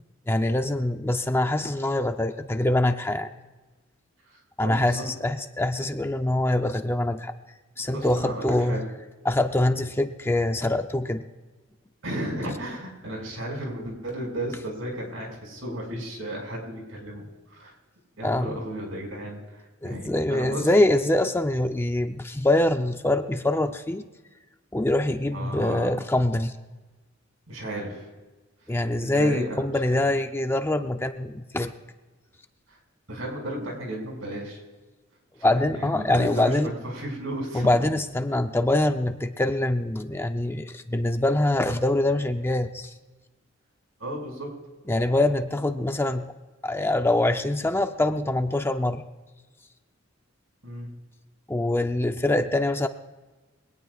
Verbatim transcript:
يعني لازم، بس انا حاسس ان هو يبقى تج- تجربة ناجحة يعني. انا حاسس إحس- احساسي بيقول له ان هو يبقى تجربة ناجحة. بس انتوا اخدتوا اخدتوا هانزي فليك، آه، سرقتوه كده. انا مش عارف المدرب ده اصلا ازاي كان قاعد في السوق مفيش حد بيكلمه. يا اه. نهار ابيض يا جدعان. ازاي انا ازاي بص. ازاي اصلا ي- ي- بايرن يفر- يفرط فيه ويروح يجيب آه، اه كومباني. مش عارف يعني ازاي ازاي. كومباني ده يجي يدرب مكان فليك؟ تخيل المدرب ده احنا جايبينه ببلاش. وبعدين فيعني اه يعني المدرب ده مش وبعدين مدفوع فيه فلوس. وبعدين استنى، انت بايرن بتتكلم يعني بالنسبة لها الدوري ده مش انجاز. اه بالظبط. يعني بايرن بتاخد مثلا، يعني لو عشرين سنة بتاخده تمنتاشر مرة، مم. والفرق التانية مثلا